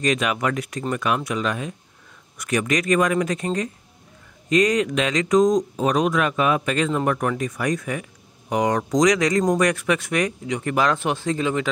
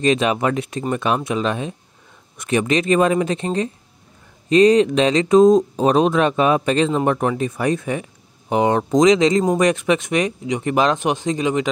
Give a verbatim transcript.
ये जावा डिस्ट्रिक्ट में काम चल रहा है उसकी अपडेट के बारे में देखेंगे। ये दिल्ली टू वडोदरा का पैकेज नंबर पच्चीस है और पूरे दिल्ली मुंबई एक्सप्रेसवे जो कि बारह सौ अस्सी किलोमीटर